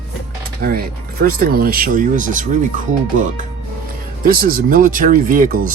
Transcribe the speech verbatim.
Alright, first thing I want to show you is this really cool book. This is Military Vehicles